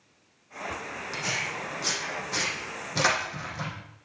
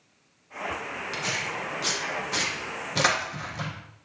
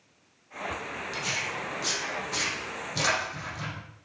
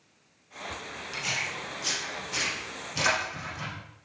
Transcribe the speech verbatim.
(no speech)